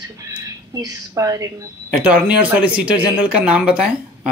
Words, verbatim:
इस बारे में। अटॉर्नी और सॉलिसिटर जनरल का नाम बताएं।